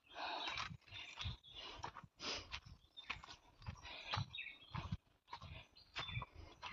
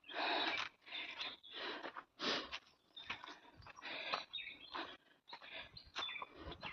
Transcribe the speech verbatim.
(no speech)